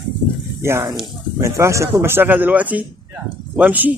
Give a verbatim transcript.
يعني ما ينفعش اكون بشتغل دلوقتي وامشي